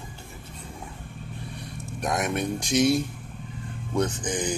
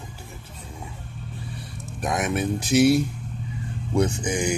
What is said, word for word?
Diamond tee with a